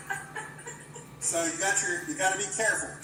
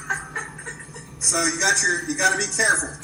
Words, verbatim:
So you got your, you got to be careful.